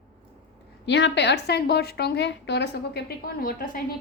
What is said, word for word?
यहाँ पे अर्थ साइन बहुत स्ट्रॉन्ग है, टॉरस को कैप्रिकॉर्न, वाटर साइन है